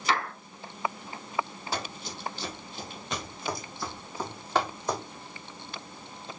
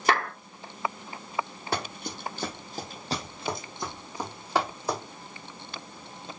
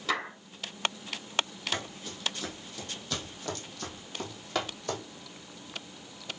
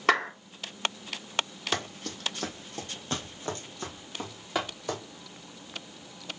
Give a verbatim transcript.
(no speech)